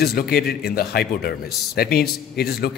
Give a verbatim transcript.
It is located in the hypodermis. That means it is located